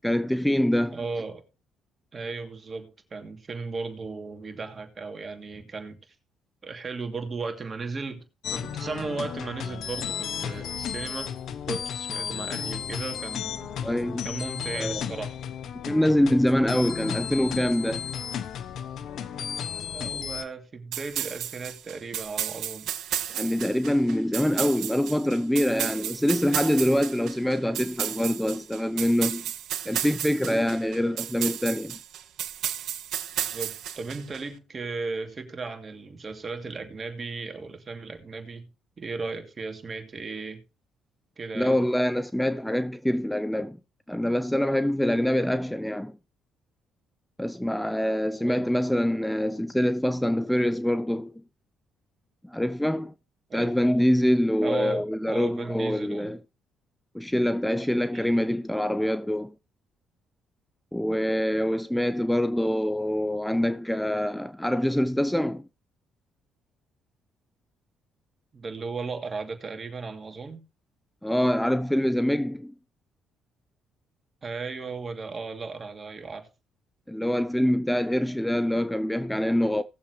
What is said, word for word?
كان التخين ده. اه ايوه بالظبط، كان فيلم برضه بيضحك أوي يعني، كان حلو برضه وقت ما نزل. انا كنت سامعه وقت ما نزل برضه، كنت في السينما، كنت سمعته مع اهلي وكده، كان أيوة. كان ممتع يعني الصراحة. كان نازل من زمان قوي، كان ألفين وكام ده. هو في بداية الألفينات تقريبا على ما أظن. يعني تقريبا من زمان قوي، بقاله فترة كبيرة يعني، بس لسه لحد دلوقتي لو سمعته هتضحك برضه، هتستفاد منه. كان فيه فكرة يعني غير الأفلام التانية. بالظبط. طب أنت ليك آه، فكرة عن المسلسلات الأجنبي أو الأفلام الأجنبي؟ إيه رأيك فيها؟ سمعت إيه كده لا يعني؟ والله أنا سمعت حاجات كتير في الأجنبي. أنا بس أنا بحب في الأجنبي الأكشن يعني. بسمع آه، سمعت مثلا آه، سلسلة فاست أند فيوريوس برضه، عارفها؟ بتاعت فان ديزل و- اه وذا اه روك فان ديزل اه. وال- والشلة بتاع الشلة الكريمة دي بتاع العربيات دول. و- وسمعت برضه عندك آه، عارف جيسون ستاثام؟ ده اللي هو الأقرع ده تقريبا على ما أظن. اه عارف فيلم ذا ميج؟ أيوه هو ده، اه الأقرع ده، أيوه عارف. اللي هو الفيلم بتاع القرش ده، اللي هو كان بيحكي عن انه غاب